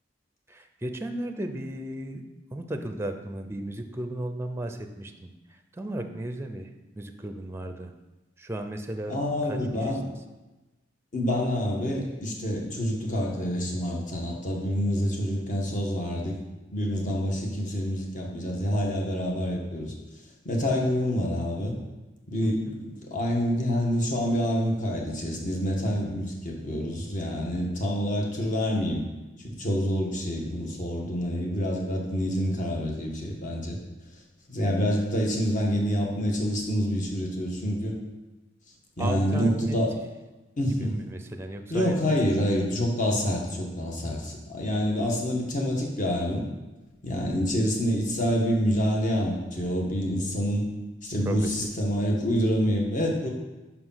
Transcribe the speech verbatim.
Geçenlerde bir konu takıldı aklıma. Bir müzik grubun olduğundan bahsetmiştin. Tam olarak ne üzerine bir müzik grubun vardı? Şu an mesela kaç Abi ben kişisiniz? ben abi işte çocukluk arkadaşım var bir tane. Hatta birbirimize çocukken söz verdik. Birbirimizden başka kimseyle müzik yapmayacağız diye hala beraber yapıyoruz. Metal grubum var abi. Bir aynı yani şu an bir albüm kaydı içerisindeyiz. Metal müzik yapıyoruz. Yani tam olarak tür vermeyeyim. Çünkü çok zor bir şey bunu sorduğum hani birazcık da dinleyicinin karar vereceği bir şey bence. Yani birazcık da içimizden geleni yapmaya çalıştığımız bir iş üretiyoruz çünkü. Yani bir noktada Alternatif gibi mi mesela, yoksa yok hayır hayır çok daha sert çok daha sert. Yani aslında bir tematik bir albüm. Yani içerisinde içsel bir mücadele anlatıyor. Bir insanın işte bu progresif? sisteme ayak uyduramayıp evet